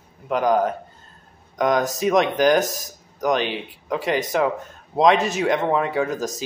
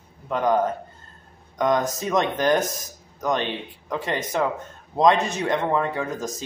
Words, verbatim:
But, uh, uh, see, like this, like, okay, so why did you ever want to go to the sea?